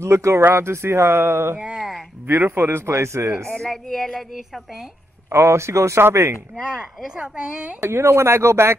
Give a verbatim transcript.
Look around to see how yeah. beautiful this place is. Shopping. Oh, she goes shopping. Yeah, shopping. You know, when I go back